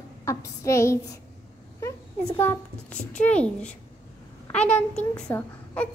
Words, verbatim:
upstairs. Hmm, let's go upstairs. I don't think so. Let's